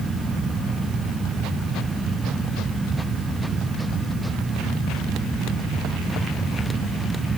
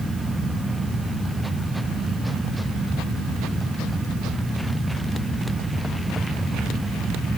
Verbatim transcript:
(no speech)